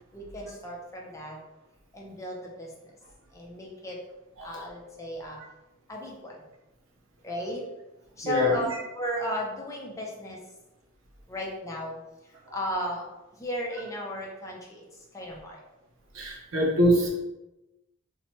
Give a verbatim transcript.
we can start from that and build the business and make it, uh, let's say, uh, a big one, right? So uh, Yes. for uh, doing business right now, uh, here in our country, it's kind of hard. Uh, to